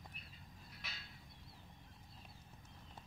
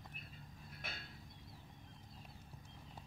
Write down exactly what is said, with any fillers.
(no speech)